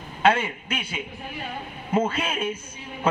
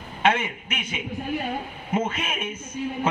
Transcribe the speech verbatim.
A ver, dice, mujeres...